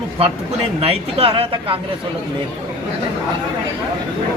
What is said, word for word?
పట్టుకునే నైతిక అర్హత కాంగ్రెస్ వాళ్ళకి లేదు.